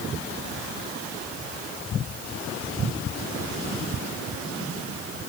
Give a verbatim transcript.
(no speech)